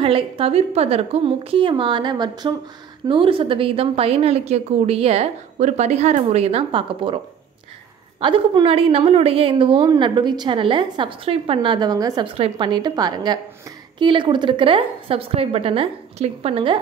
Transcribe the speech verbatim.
களை தவிர்ப்பதற்கும் முக்கியமான மற்றும் நூறு சதவீதம் பயனளிக்கக்கூடிய ஒரு பரிகார முறையை தான் பார்க்க போகிறோம். அதுக்கு முன்னாடி நம்மளுடைய இந்த ஓம் நட்பவி சேனலை சப்ஸ்கிரைப் பண்ணாதவங்க சப்ஸ்கிரைப் பண்ணிவிட்டு பாருங்கள். கீழே கொடுத்துருக்கிற சப்ஸ்கிரைப் பட்டனை கிளிக் பண்ணுங்கள்.